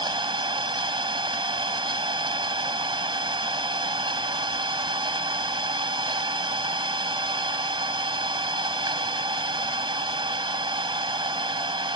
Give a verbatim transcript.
(no speech)